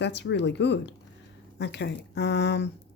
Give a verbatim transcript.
That's really good. Okay, um,